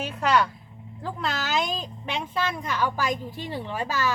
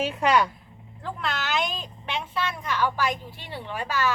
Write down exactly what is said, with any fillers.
นี่ค่ะลูกไม้แบงค์สั้นค่ะเอาไปอยู่ที่หนึ่งร้อยบาท